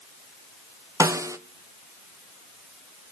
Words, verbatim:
(no speech)